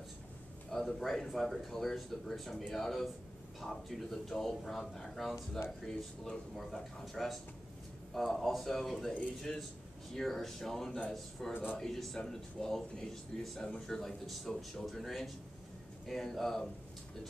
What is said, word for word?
Uh, the bright and vibrant colors the bricks are made out of pop due to the dull brown background, so that creates a little bit more of that contrast. Uh, also, the ages here are shown that's for the ages seven to twelve and ages three to seven, which are like the still children range. And um, the